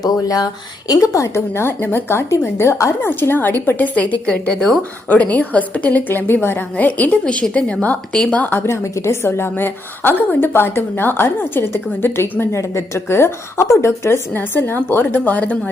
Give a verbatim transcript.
போலாம். இங்க பார்த்தோம்னா நம்ம காட்டி வந்து அருணாச்சலம் அடிப்பட்ட செய்தி கேட்டதும் உடனே ஹாஸ்பிட்டலுக்கு கிளம்பி வராங்க. இந்த விஷயத்த நம்ம தீபா அபிராமி கிட்ட சொல்லாம அங்க வந்து பார்த்தோம்னா அருணாச்சலத்துக்கு வந்து ட்ரீட்மெண்ட் நடந்துட்டு இருக்கு. அப்போ டாக்டர்ஸ் நர்ஸ் எல்லாம் போறதும் வரதும்